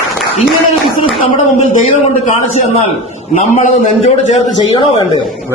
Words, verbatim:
ഇങ്ങനെ ഒരു ബിസിനസ് നമ്മുടെ മുമ്പിൽ ദൈവം കൊണ്ട് കാണിച്ചു തന്നാൽ നമ്മളത് നെഞ്ചോട് ചേർത്ത് ചെയ്യണോ വേണ്ടയോ?